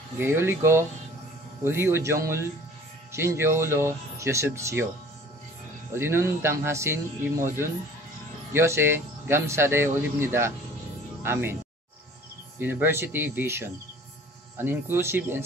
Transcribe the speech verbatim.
Geoligo, uli ujongul, chinjolo, Josephsio. Ulinun tanghasin imodun, Yose, gamsade olibnida. Amen. University Vision. An inclusive and